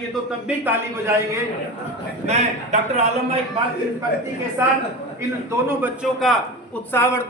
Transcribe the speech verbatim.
ये तो तब भी ताली बजाएंगे। मैं डॉक्टर आलम भाई के साथ इन दोनों बच्चों का उत्साहवर्धन